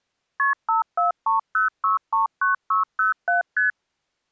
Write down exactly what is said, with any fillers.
(no speech)